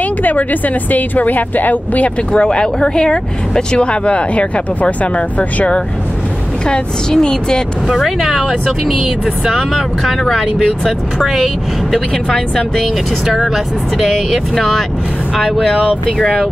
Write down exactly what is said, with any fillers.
I think that we're just in a stage where we have to out, we have to grow out her hair, but she will have a haircut before summer for sure because she needs it. But right now, Sophie needs some uh, kind of riding boots. Let's pray that we can find something to start our lessons today. If not, I will figure out